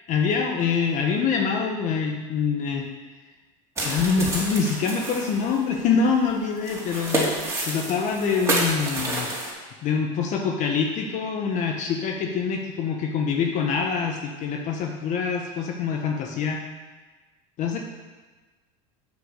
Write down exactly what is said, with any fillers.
Había, eh, había uno llamado, eh, eh, no, ni siquiera me acuerdo su nombre, no, me olvidé, pero se trataba de un, de un post-apocalíptico, una chica que tiene que como que convivir con hadas y que le pasa puras cosas como de fantasía. Entonces,